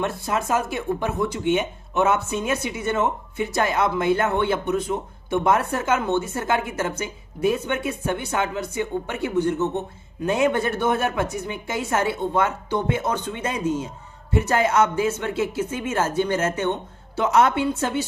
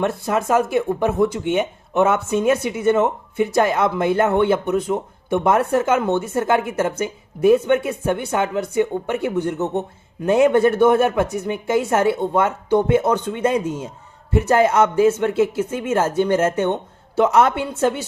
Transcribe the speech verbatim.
उम्र साठ साल के ऊपर हो चुकी है और आप सीनियर सिटीजन हो, फिर चाहे आप महिला हो या पुरुष हो, तो भारत सरकार मोदी सरकार की तरफ से देश भर के सभी साठ वर्ष से ऊपर के बुजुर्गों को नए बजट दो हज़ार पच्चीस में कई सारे उपहार, तोहफे और सुविधाएं दी हैं। फिर चाहे आप देश भर के किसी भी राज्य में रहते हो, तो आप इन सभी